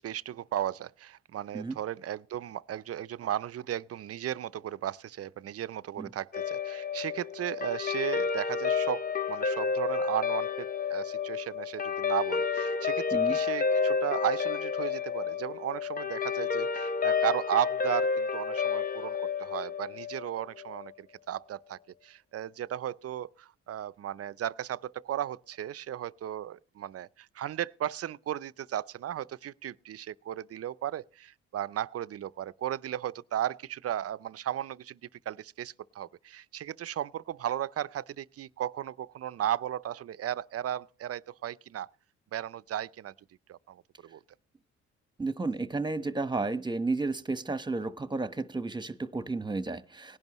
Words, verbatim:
স্পেসটুকু পাওয়া যায়। মানে হুম, ধরেন একদম একজন একজন মানুষ যদি একদম নিজের মতো করে বাঁচতে চায় বা নিজের মতো করে হুম, থাকতে চায়, সেক্ষেত্রে অ্যা সে দেখা যায় সব মানে সব ধরনের আনওয়ান্টেড অ্যা সিচুয়েশন এ সে যদি না বলে, সেক্ষেত্রে হুম, কি সে কিছুটা আইসোলেটেড হয়ে যেতে পারে? যেমন অনেক সময় দেখা যায় যে অ্যা কারো আবদার কিন্তু অনেক সময় পূরণ করতে হয় বা নিজেরও অনেক সময় অনেকের ক্ষেত্রে আবদার থাকে। অ্যা যেটা হয়তো আ মানে যার কাছে আবদারটা করা হচ্ছে সে হয়তো মানে একশো পার্সেন্ট করে দিতে চাচ্ছে না। হয়তো পঞ্চাশ পঞ্চাশ সে করে দিলেও পারে বা না করে দিলেও পারে। করে দিলে হয়তো তার কিছুটা আ মানে সামান্য কিছু ডিফিকাল্টিজ ফেস করতে হবে। সেক্ষেত্রে সম্পর্ক ভালো রাখার খাতিরে কি কখনো, কখনো না বলাটা আসলে এড়া এড়া এড়াইতে হয় কিনা? বা এড়ানো যায় কিনা যদি একটু আপনার মতো করে বলতেন? দেখুন এখানে যেটা হয় যে নিজের স্পেসটা আসলে রক্ষা করা ক্ষেত্র বিশেষে একটু কঠিন হয়ে যায়।